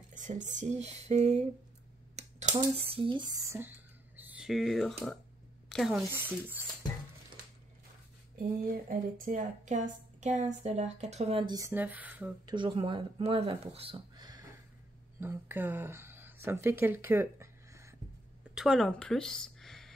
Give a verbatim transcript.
Celle-ci fait trente-six sur quarante-six. Et elle était à quinze dollars quatre-vingt-dix-neuf, toujours moins, moins vingt pour cent. Donc, euh, ça me fait quelques toiles en plus.